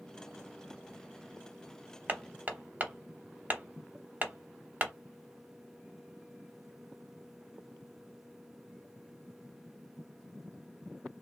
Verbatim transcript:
(no speech)